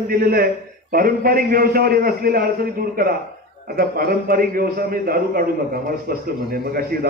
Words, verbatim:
दिलेलं आहे, पारंपरिक व्यवसायावर येत असलेल्या अडचणी दूर करा. आता पारंपरिक व्यवसायामध्ये दारू काढू नका, मला स्पष्ट म्हणे. मग अशी